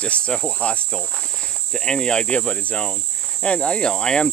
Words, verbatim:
just so hostile to any idea but his own. And I, you know, I am